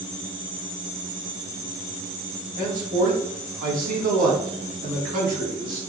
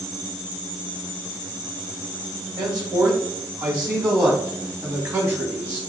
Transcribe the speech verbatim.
Henceforth I see the light, and the countries